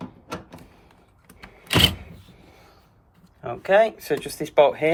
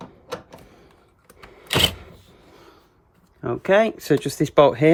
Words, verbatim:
Okay, so just this bolt here.